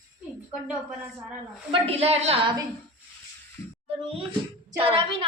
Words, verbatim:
ਕੱਢੋ ਪਰਾਂ ਸਾਰਾ ਲਾ ਵੱਡੀ ਲਾਈਟ ਲਾ ਦੇ ਤਰੀਸ਼ ਚਾਰਾ ਵੀ